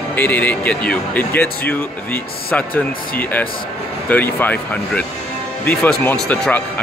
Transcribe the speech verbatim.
eight eighty-eight get you? It gets you the Sutton C S thirty-five hundred, the first monster truck